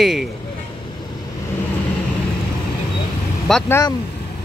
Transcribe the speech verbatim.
Batnam